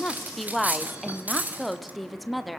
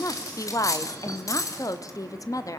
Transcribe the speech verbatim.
must be wise and not go to David's mother